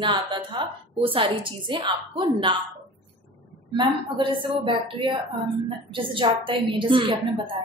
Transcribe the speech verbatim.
ना आता था, वो सारी चीजें आपको ना हो। मैम अगर जैसे वो बैक्टीरिया जैसे जागता ही नहीं है, जैसे कि आपने बताया,